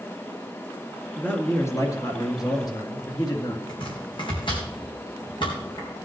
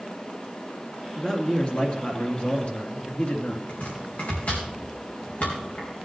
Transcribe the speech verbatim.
Mountaineers liked hot rooms all the time, and he did not.